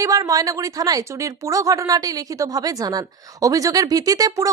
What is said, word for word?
এবার ময়নাগুড়ি থানায় চুরির পুরো ঘটনাটি লিখিতভাবে জানান। অভিযোগের ভিত্তিতে পুরো